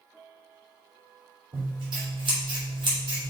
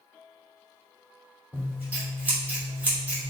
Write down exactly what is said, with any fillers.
(no speech)